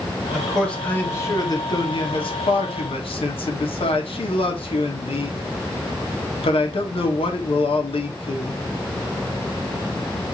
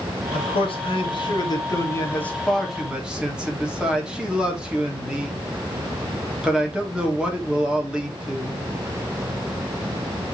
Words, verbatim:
Of course, I am sure that Dunya has far too much sense, and besides, she loves you and me. But I don't know what it will all lead to.